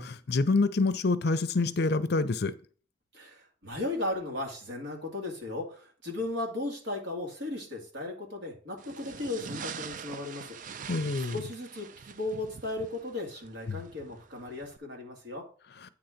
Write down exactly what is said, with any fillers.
自分の気持ちを大切にして選びたいです。迷いがあるのは自然なことですよ。自分はどうしたいかを整理して伝えることで納得できる選択につながります。お少しー。ずつ希望を伝えることで信頼関係も深まりやすくなりますよ。